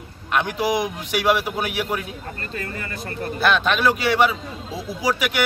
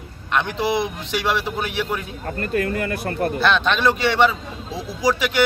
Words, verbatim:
আমি তো সেইভাবে তো কোনো ইয়ে করিনি। আপনি তো ইউনিয়নের সম্পাদক। হ্যাঁ, থাকলেও কি এবার উপর থেকে